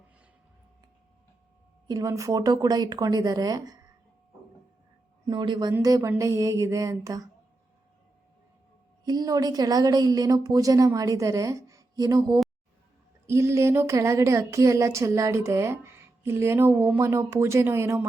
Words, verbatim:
ಇಲ್ಲೊಂದು ಫೋಟೋ ಕೂಡ ಇಟ್ಕೊಂಡಿದ್ದಾರೆ ನೋಡಿ, ಒಂದೇ ಬಂಡೆ ಹೇಗಿದೆ ಅಂತ. ಇಲ್ಲಿ ನೋಡಿ ಕೆಳಗಡೆ ಇಲ್ಲೇನೋ ಪೂಜೆನ ಮಾಡಿದ್ದಾರೆ, ಏನೋ ಹೋಮ, ಇಲ್ಲೇನೋ ಕೆಳಗಡೆ ಅಕ್ಕಿ ಎಲ್ಲ ಚೆಲ್ಲಾಡಿದೆ, ಇಲ್ಲೇನೋ ಹೋಮನೋ ಪೂಜೆನೋ ಏನೋ